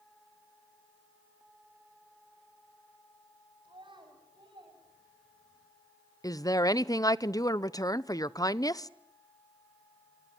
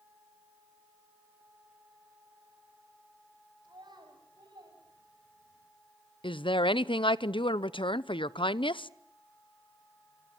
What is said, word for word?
Is there anything I can do in return for your kindness?